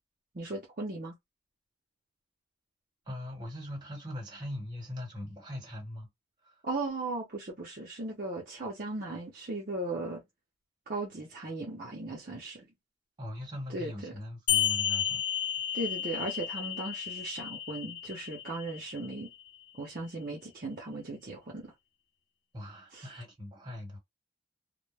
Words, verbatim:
你说婚礼吗？呃，我是说他做的餐饮业是那种快餐吗？哦，不是不是，是那个俏江南，是一个高级餐饮吧，应该算是。哦，就专门给对对有钱人服务的那种。对对对，而且他们当时是闪婚，就是刚认识没，我相信没几天他们就结婚了。哇，那还挺快的。